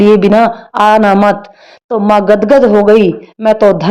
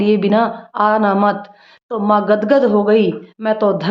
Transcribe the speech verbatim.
दिए बिना आना मत। तो माँ गदगद हो गई। मैं तो